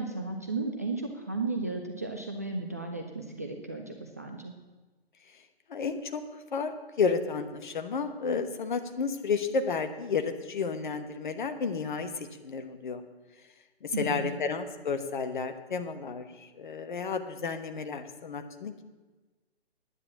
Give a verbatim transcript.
Sanatçının en çok hangi yaratıcı aşamaya müdahale etmesi gerekiyor acaba sence? Ya, en çok fark yaratan aşama, eee, sanatçının süreçte verdiği yaratıcı yönlendirmeler ve nihai seçimler oluyor. Mesela Hımm. referans görseller, temalar, eee, veya düzenlemeler sanatçının